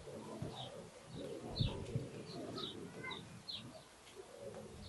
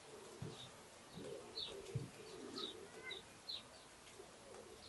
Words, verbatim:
(no speech)